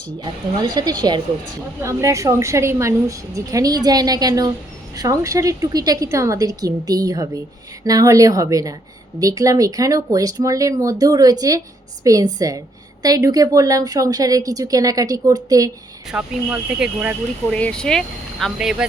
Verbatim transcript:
আর তোমাদের সাথে শেয়ার করছি। আমরা সংসারী মানুষ, যেখানেই যাই না কেন সংসারের টুকিটাকি তো আমাদের কিনতেই হবে, না হলে হবে না। দেখলাম এখানেও কোয়েস্ট মলের মধ্যেও রয়েছে স্পেন্সার, তাই ঢুকে পড়লাম সংসারের কিছু কেনাকাটি করতে। শপিং মল থেকে ঘোরাঘুরি করে এসে আমরা এবার